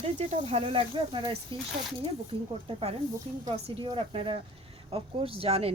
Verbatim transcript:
যেটা ভালো লাগবে আপনারা স্ক্রিনশট নিয়ে বুকিং করতে পারেন। বুকিং প্রসিডিওর আপনারা অফকোর্স জানেন।